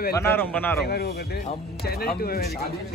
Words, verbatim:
बना रहा हूँ बना रहा हूँ